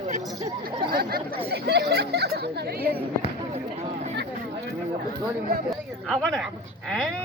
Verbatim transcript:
அவன